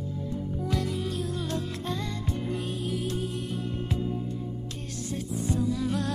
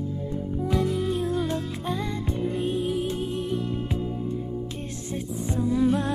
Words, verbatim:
when you look at me? Is it somebody?